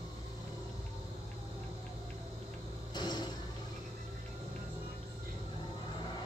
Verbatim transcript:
(no speech)